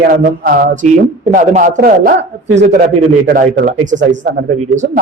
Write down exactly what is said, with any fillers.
ചെയ്യാനും ചെയ്യും. പിന്നെ അത് മാത്രമല്ല ഫിസിയോതെറാപ്പി റിലേറ്റഡ് ആയിട്ടുള്ള എക്സസൈസസ് അങ്ങനത്തെ വീഡിയോസും